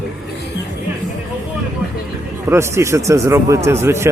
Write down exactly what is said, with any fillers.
Простіше це зробити, звичайно.